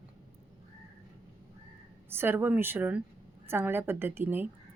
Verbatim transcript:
सर्व मिश्रण चांगल्या पद्धतीने